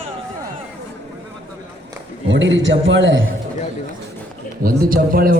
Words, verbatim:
ಹೊಡಿರಿ ಚಪ್ಪಾಳೆ, ಒಂದು ಚಪ್ಪಾಳೆ.